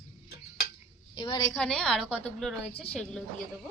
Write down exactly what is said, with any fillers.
এবার এখানে আরো কতগুলো রয়েছে সেগুলো দিয়ে দেবো।